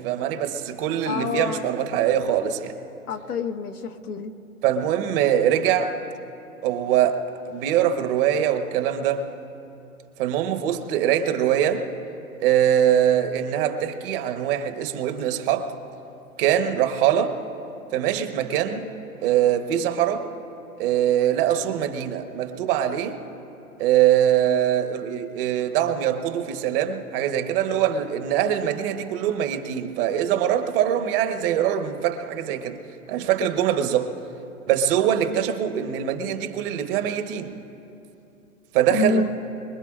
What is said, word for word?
فاهماني؟ بس كل اللي فيها مش معلومات حقيقيه خالص يعني. اه طيب ماشي احكي لي. فالمهم رجع هو بيقرا في الروايه والكلام ده. فالمهم في وسط قرايه الروايه آه انها بتحكي عن واحد اسمه ابن اسحاق كان رحاله، فماشي في مكان آه في صحراء آه لقى سور مدينه مكتوب عليه آه آه دعهم يرقدوا في سلام، حاجه زي كده، اللي هو ان اهل المدينه دي كلهم ميتين، فاذا مررت فقرهم يعني زي قرار من فتح حاجه زي كده. انا مش فاكر الجمله بالظبط، بس هو اللي اكتشفوا ان المدينه دي كل اللي فيها ميتين. فدخل